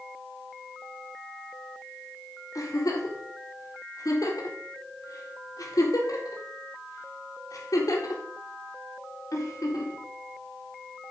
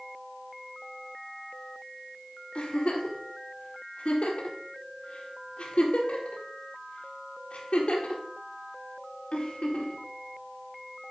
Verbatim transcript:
(no speech)